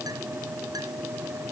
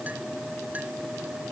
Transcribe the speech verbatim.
(no speech)